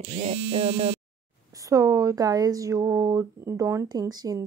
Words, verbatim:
So guys, you don't think in